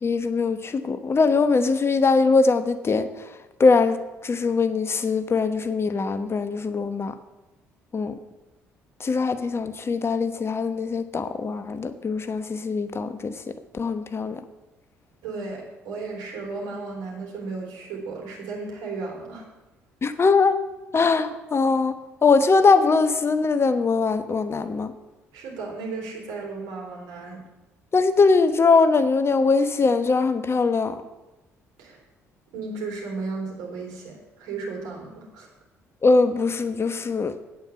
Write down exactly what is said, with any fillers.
你一直没有去过。我感觉我每次去意大利落脚的点，不然就是威尼斯，不然就是米兰，不然就是罗马。嗯，其实还挺想去意大利其他的那些岛玩的，比如像西西里岛这些都很漂亮。对，我也是，罗马往南的就没有去过了，实在是太远了。哦，我去过大普勒斯，那个在罗马往南吗？是的，那个是在罗马往南。但是那里就让我感觉有点危险，虽然很漂亮。你指什么样子的危险？黑手党吗？呃，不是，就是